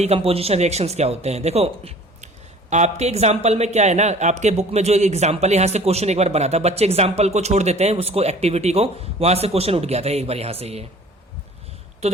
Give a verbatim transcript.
Decomposition reactions क्या होते हैं। देखो आपके एग्जाम्पल में क्या है ना, आपके बुक में जो एग्जाम्पल यहाँ से क्वेश्चन एक बार बना था, बच्चे एग्जाम्पल को छोड़ देते हैं, उसको एक्टिविटी को, वहां से क्वेश्चन उठ गया था एक बार यहाँ से ये।